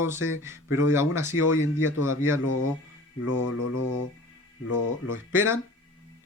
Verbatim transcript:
Entonces, pero aún así hoy en día todavía lo, lo, lo, lo, lo, lo esperan.